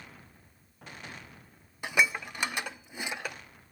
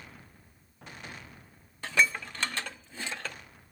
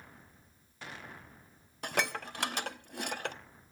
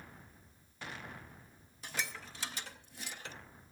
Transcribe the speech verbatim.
(no speech)